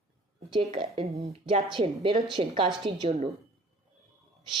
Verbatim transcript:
যে যাচ্ছেন বেরোচ্ছেন কাজটির জন্য